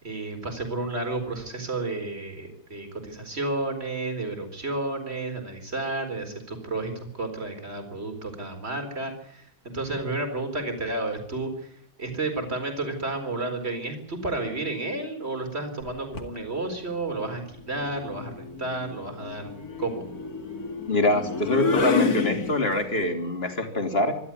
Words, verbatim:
Eh, pasé por un largo proceso de, de cotizaciones, de ver opciones, de analizar, de hacer tus pros y tus contras de cada producto, cada marca. Entonces, la primera pregunta que te hago es tú, este departamento que estábamos hablando, Kevin, ¿es tú para vivir en él o lo estás tomando como un negocio? ¿O lo vas a alquilar? ¿Lo vas a rentar? ¿Lo vas a dar? ¿Cómo? Mira, si te soy totalmente honesto, la verdad que me haces pensar.